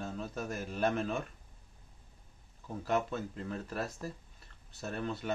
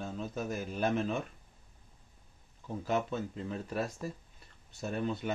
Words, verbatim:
La nota de la menor con capo en primer traste, usaremos la